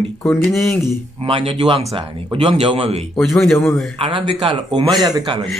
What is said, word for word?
Kon gi nyingi. Manyo Ojuang sani. Ojuang Jaume Wei. Ojuang Jaume Wei. Anadhi kalo, Omari adhi kalo ni.